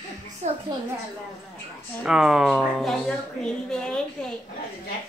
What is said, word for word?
It's okay, no, no, no. Oh. Yeah, you're pretty, baby.